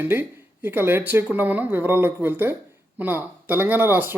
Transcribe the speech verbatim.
అండి. ఇక లేట్ చేయకుండా మనం వివరాల్లోకి వెళ్తే, మన తెలంగాణ రాష్ట్రం